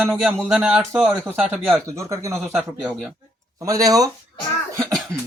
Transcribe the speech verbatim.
हो गया, मूलधन है आठ सौ और एक सौ साठ ब्याज, तो जोड़ करके नौ सौ साठ रुपया हो गया। समझ रहे हो?